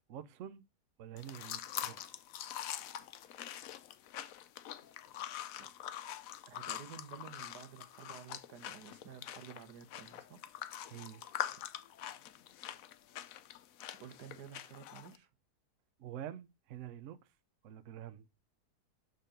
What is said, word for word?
واتسون ولا هنري سكوت؟ احنا تقريبا ده من بعد الحرب العالمية التانية، يعني اثناء الحرب العالمية التانية صح؟ مم. قلت تاني كده الاختيارات معلش. وام، هنري نوكس ولا جراهام؟